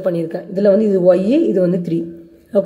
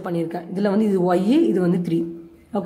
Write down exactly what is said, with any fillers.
பண்ணியிருக்கேன். இதில் வந்து இது ஒய், இது வந்து த்ரீ.